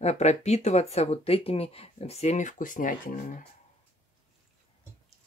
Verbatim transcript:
пропитываться вот этими всеми вкуснятинами.